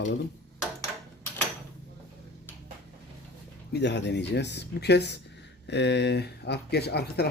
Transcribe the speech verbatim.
alalım. Bir daha deneyeceğiz. Bu kez e, geç arka taraf